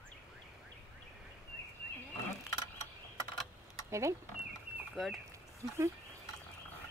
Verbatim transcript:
Anything? Good. Mm-hmm.